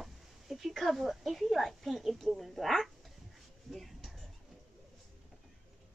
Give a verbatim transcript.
If you cover, if you like paint your blue and black, yeah.